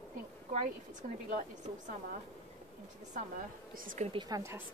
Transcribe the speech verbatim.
I think great if it's going to be like this all summer, into the summer. This is going to be fantastic.